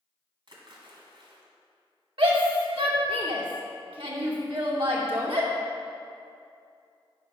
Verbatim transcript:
Mister Penis, can you fill my donut?